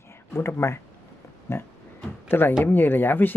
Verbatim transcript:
bốn trăm ba. Đó. Tức là giống như là giảm phí